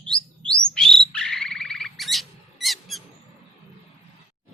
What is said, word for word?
(no speech)